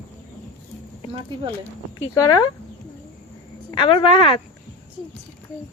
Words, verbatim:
মাটি বলে কি করো আবার বা হাত